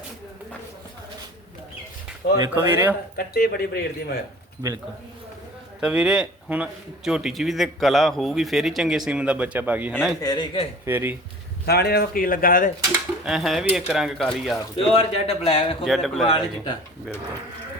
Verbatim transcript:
ਵੇਖੋ ਵੀਰੇ ਕੱਟੇ ਬੜੀ ਬਰੀਡ ਦੀ ਮਗਰ ਬਿਲਕੁਲ। ਤਾਂ ਵੀਰੇ ਹੁਣ ਝੋਟੀ 'ਚ ਵੀ ਤੇ ਕਲਾ ਹੋਊਗੀ ਫੇਰ ਹੀ ਚੰਗੇ ਸੀਮਨ ਦਾ ਬੱਚਾ ਪਾ ਗਈ ਹਨਾ ਫੇਰ ਹੀ ਕਿ ਫੇਰ ਹੀ ਥਾਣੇ ਵੇਖੋ ਕੀ ਲੱਗਾ ਇਹਦੇ ਐ ਹੈ ਵੀ ਇੱਕ ਰੰਗ ਕਾਲੀ ਆ ਪਿਓਰ ਜੈਡ ਬਲੈਕ ਵੇਖੋ ਜੈਡ ਬਲੈਕ ਚਿੱਟਾ ਬਿਲਕੁਲ।